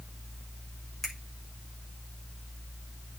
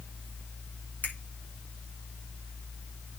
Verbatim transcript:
(no speech)